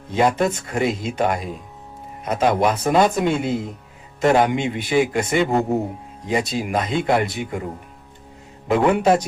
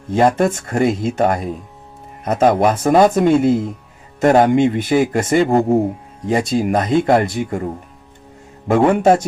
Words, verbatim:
यातच खरे हित आहे. आता वासनाच मेली तर आम्ही विषय कसे भोगू याची नाही काळजी करू. भगवंताची